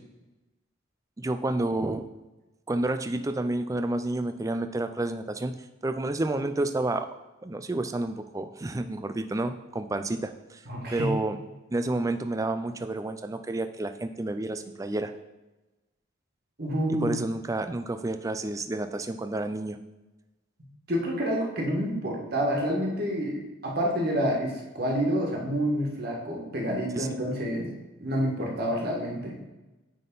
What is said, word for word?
Yo cuando, cuando era chiquito también, cuando era más niño, me querían meter a clases de natación, pero como en ese momento estaba, bueno, sigo estando un poco gordito, ¿no? Con pancita, Ok. pero en ese momento me daba mucha vergüenza, no quería que la gente me viera sin playera y por eso Uh, nunca, nunca fui a clases de natación cuando era niño. yo creo que era algo que no me importaba. Realmente, aparte yo era escuálido, o sea, muy, muy flaco, Sí, pegadito, sí. entonces no me importaba realmente.